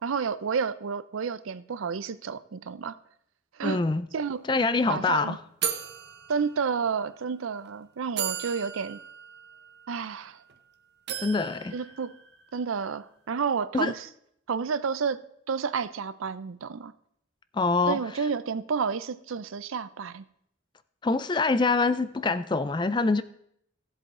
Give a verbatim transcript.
然后有我有我有我有点不好意思走，你懂吗？嗯，就这样压力好大哦。真的真的让我就有点，唉，真的哎，就是不真的。然后我同事同事都是都是爱加班，你懂吗？所以哦，我就有点不好意思准时下班。同事爱加班是不敢走吗？还是他们就